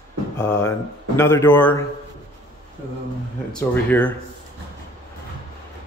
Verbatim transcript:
Uh, another door, uh, it's over here.